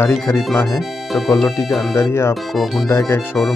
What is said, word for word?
गाड़ी खरीदना है तो गौलौटी के अंदर ही आपको हुंडई का एक शोरूम